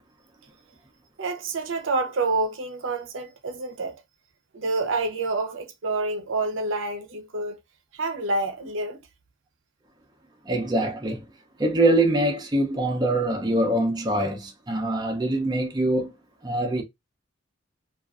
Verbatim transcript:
It's such a thought provoking concept, isn't it? The idea of exploring all the lives you could have li- lived. Exactly. It really makes you ponder uh, your own choice. Uh, did it make you uh, re-